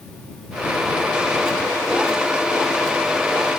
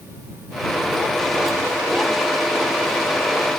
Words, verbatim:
(no speech)